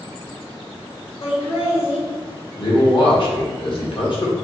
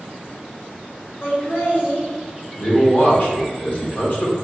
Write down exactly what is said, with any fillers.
They won't watch, but as he touched them,